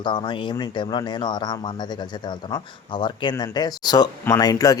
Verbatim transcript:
వెళ్తా ఉన్నాం ఈవినింగ్ టైంలో నేను అర్హం మా అన్న అయితే కలిసి అయితే వెళ్తాను. ఆ వర్క్ ఏంటంటే సో మన ఇంట్లోకి